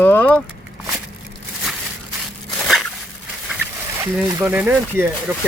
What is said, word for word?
지난번에는 뒤에 이렇게